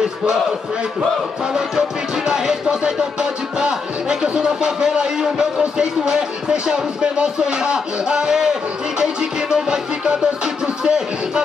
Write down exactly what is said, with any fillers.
Resposta certo. Falou que eu pedi na resposta, então pode dar. É que eu sou da favela e o meu conceito é deixar os menores sonhar. Aê, entende que não vai ficar doce pro cê.